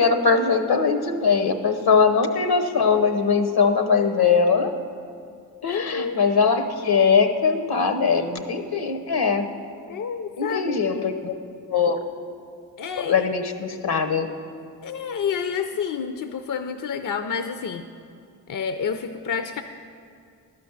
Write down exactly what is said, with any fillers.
Entendo perfeitamente bem. A pessoa não tem noção da dimensão da voz dela, mas ela quer cantar, né? Entendi. É, É, entendi o sabe? porquê você ficou É, levemente frustrada. é, e aí assim, tipo, foi muito legal, mas assim, é, eu fico praticamente